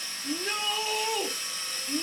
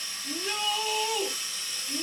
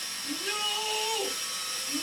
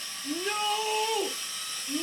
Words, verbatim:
No!